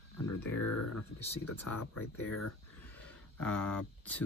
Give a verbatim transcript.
under there. I don't know if you can see the top right there. Uh, to